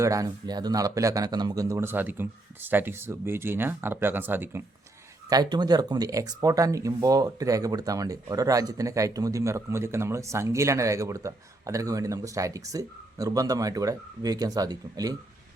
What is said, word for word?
വരാനും ഇല്ല. അത് നടപ്പിലാക്കാനൊക്കെ നമുക്ക് എന്തുകൊണ്ട് സാധിക്കും? സ്റ്റാറ്റിസ്റ്റിക്സ് ഉപയോഗിച്ച് കഴിഞ്ഞാൽ നടപ്പിലാക്കാൻ സാധിക്കും. കയറ്റുമതി ഇറക്കുമതി, എക്സ്പോർട്ട് ആൻഡ് ഇമ്പോർട്ട് രേഖപ്പെടുത്താൻ വേണ്ടി ഓരോ രാജ്യത്തിൻ്റെ കയറ്റുമതിയും ഇറക്കുമതിയൊക്കെ നമ്മൾ സംഖ്യയിലാണ് രേഖപ്പെടുത്തുക. അതിനൊക്കെ വേണ്ടി നമുക്ക് സ്റ്റാറ്റിക്സ് നിർബന്ധമായിട്ട് ഇവിടെ ഉപയോഗിക്കാൻ സാധിക്കും. അല്ലെങ്കിൽ